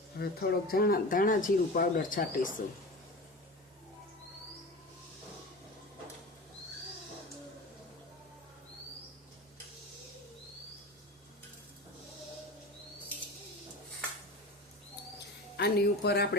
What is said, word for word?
હવે થોડોક ધાણા ધાણા જીરું પાવડર છાંટીશું. આની ઉપર આપણે